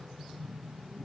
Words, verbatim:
(no speech)